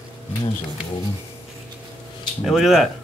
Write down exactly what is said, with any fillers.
There's a golden. Hey, look at that.